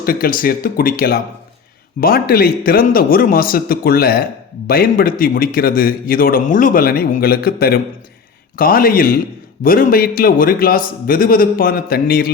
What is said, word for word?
சொட்டுக்கள் சேர்த்து குடிக்கலாம். பாட்டிலை திறந்த ஒரு மாசத்துக்குள்ள பயன்படுத்தி முடிக்கிறது இதோட முழு பலனை உங்களுக்கு தரும். காலையில் வெறும் வயிற்றில் ஒரு கிளாஸ் வெதுவெதுப்பான தண்ணீரில்